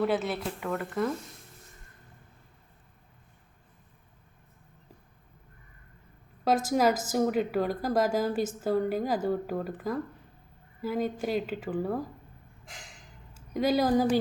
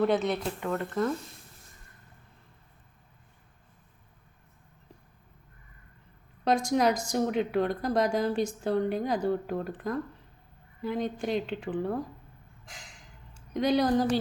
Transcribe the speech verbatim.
കൂടി അതിലേക്ക് ഇട്ട് കൊടുക്കാം. കുറച്ച് നട്ട്സും കൂടി ഇട്ട് കൊടുക്കാം. ബാദാം പിസ്ത ഉണ്ടെങ്കിൽ അതും ഇട്ട് കൊടുക്കാം. ഞാൻ ഇത്രേ ഇട്ടിട്ടുള്ളൂ. ഇതെല്ലാം ഒന്ന്